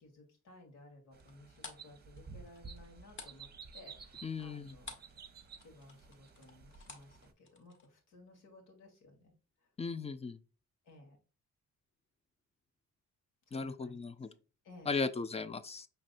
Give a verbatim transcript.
気づきたいんであればこの仕事は続けられないなと思って、うん、あの違う仕事にしましたけど、もっと普通の仕事ですよね。うんうんうん。ええ、なるほどなるほど。ええ、ありがとうございます。